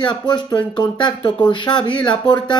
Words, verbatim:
ha puesto en contacto con Xavi Laporta